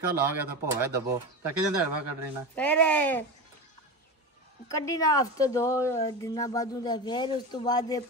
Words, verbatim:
कल आ गया था पोया दबो ताकि जंदे हड़वा कट रही ना फिर कड्डी ना हफ्ते दो दिन बाद फिर उस तो बाद